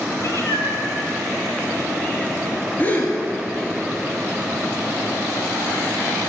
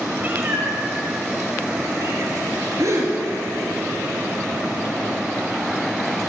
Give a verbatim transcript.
(no speech)